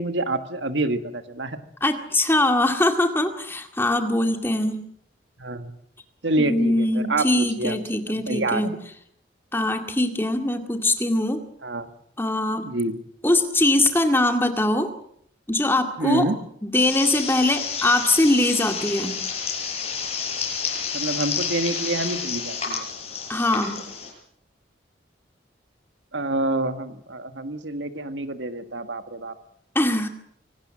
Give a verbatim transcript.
मुझे आपसे अभी अभी पता चला है। अच्छा। हाँ बोलते हैं। हाँ, चलिए ठीक है, फिर हम्म, आप ठीक पूछिए है अब ठीक है एकदम ठीक है। तैयार हूँ। आ ठीक है, मैं पूछती हूँ। हाँ आ, जी। उस चीज का नाम बताओ जो आपको हम्म। देने से पहले आपसे ले जाती है। मतलब हमको देने के लिए हम ही चली जाती है। हाँ। आ, हम हम ही से लेके हम ही को दे देता है, बाप रे बाप।